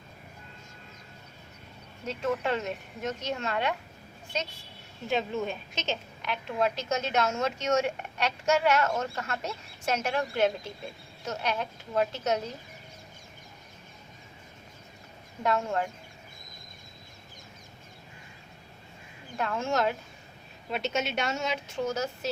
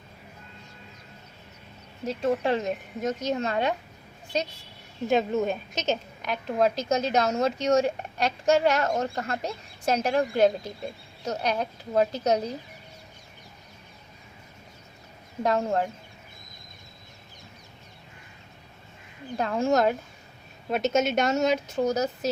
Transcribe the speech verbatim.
The total weight, जो कि हमारा सिक्स डब्ल्यू है, ठीक है। एक्ट वर्टिकली डाउनवर्ड की ओर एक्ट कर रहा है और कहाँ पे, सेंटर ऑफ ग्रेविटी पे, तो act vertically downward downward vertically downward through the